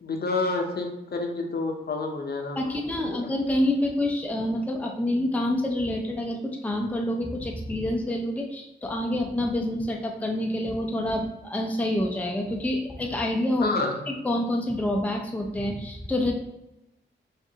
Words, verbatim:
बिना ऐसे करेंगे तो प्रॉब्लम हो जाएगा बाकी ना, आपको। अगर कहीं पे कुछ अ, मतलब अपने ही काम से रिलेटेड अगर कुछ काम कर लोगे, कुछ एक्सपीरियंस ले लोगे, तो आगे अपना बिजनेस सेटअप करने के लिए वो थोड़ा अ, सही हो जाएगा, क्योंकि एक आइडिया हो हाँ, जाएगा कि कौन कौन से ड्रॉबैक्स होते हैं। तो